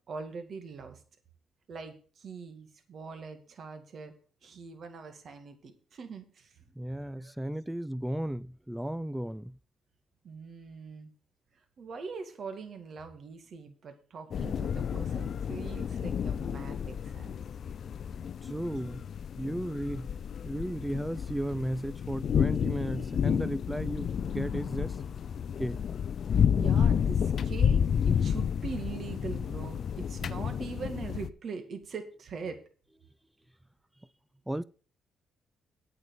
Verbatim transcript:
already lost, like keys, wallet, charger, even our sanity. Yeah, sanity is gone, long gone. Hmm. Why is falling in love easy but talking to the person feels like a math exam? True, you re- you rehearse your message for twenty minutes and the reply you get is just K. Yeah, this cake, it should be illegal, bro. It's not even a replay, it's a threat.